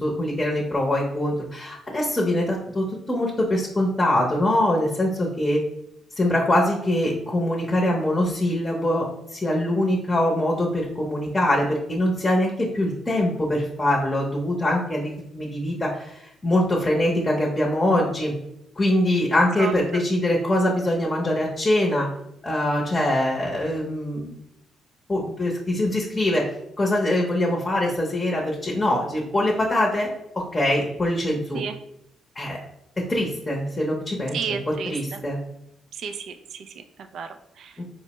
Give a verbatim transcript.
tu quelli che erano i pro e i contro. Adesso viene dato tutto molto per scontato, no, nel senso che sembra quasi che comunicare a monosillabo sia l'unico modo per comunicare, perché non si ha neanche più il tempo per farlo, dovuto anche a ritmi di vita molto frenetica che abbiamo oggi. Quindi anche per Esatto. decidere cosa bisogna mangiare a cena, uhm, cioè, ehm, o per schi si si scrive: "Cosa, ehm, vogliamo fare stasera per ce" no, si "Pollo e patate? Okay, pollice in su". Sì. Eh, è triste, se lo ci pensi Sì, è un è po' triste. triste. Sì, sì, sì, sì, è vero. Mh.